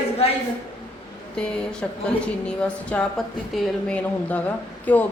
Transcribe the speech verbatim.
ਤੇ ਸ਼ੱਕਰ ਚੀਨੀ ਬਸ ਚਾਹ ਪੱਤੀ ਤੇਲ ਮੇਨ ਹੁੰਦਾਗਾ ਘਿਓ